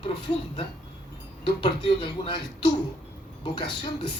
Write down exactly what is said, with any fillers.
profunda de un partido que alguna vez tuvo vocación de ser